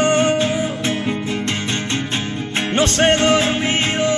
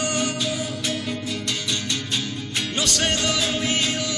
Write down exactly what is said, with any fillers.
No sé dormir.